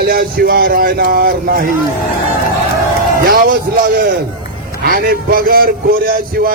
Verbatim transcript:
आल्याशिवाय राहणार नाही, यावंच लागेल आणि बगर कोऱ्याशिवाय